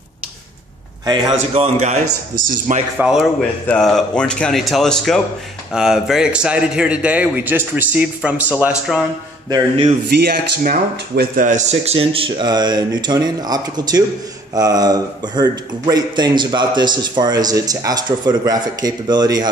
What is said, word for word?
Hey, how's it going, guys? This is Mike Fowler with uh, Orange County Telescope. Uh, very excited here today. We just received from Celestron their new V X mount with a six inch uh, Newtonian optical tube. Uh, heard great things about this as far as its astrophotographic capability, how